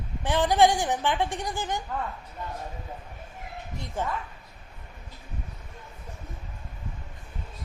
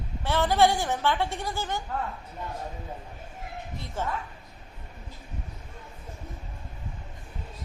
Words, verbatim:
ওটা বেড়ে দেবেন বারোটার দিকে না দেবেন ঠিক আছে।